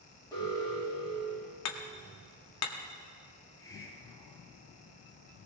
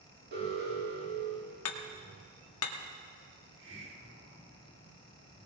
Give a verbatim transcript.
(no speech)